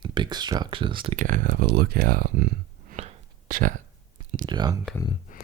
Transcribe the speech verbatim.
big structures to go have a look out and chat junk and